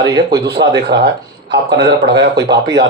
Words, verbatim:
रही है, कोई दूसरा देख रहा है, आपका नज़र पड़ गया, कोई पापी